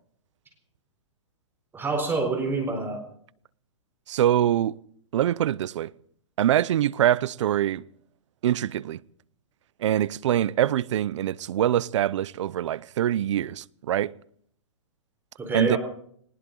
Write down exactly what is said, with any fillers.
How so? What do you mean by that? So let me put it this way. Imagine you craft a story intricately and explain everything and it's well established over like thirty years, right? And Okay, then yeah.